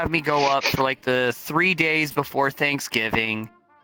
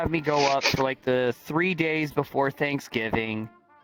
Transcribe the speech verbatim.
me go up for like the three days before Thanksgiving.